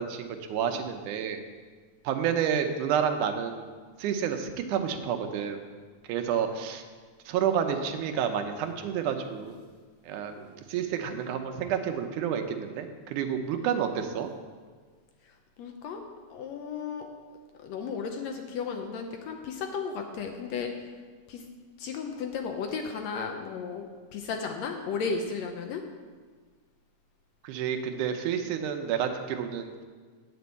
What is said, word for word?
걸 좋아하시는데 반면에 누나랑 나는 스위스에서 스키 타고 싶어 하거든. 그래서 서로 간의 취미가 많이 상충돼가지고 야, 스위스에 가는 거 한번 생각해 볼 필요가 있겠는데? 그리고 물가는 어땠어? 물가? 어, 너무 오래전에서 기억 안 나는데 그냥 비쌌던 것 같아. 근데 비- 지금 근데 뭐 어딜 가나 뭐 비싸지 않아? 오래 있으려면은? 그지? 근데 스위스는 내가 듣기로는